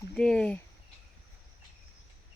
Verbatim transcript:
দে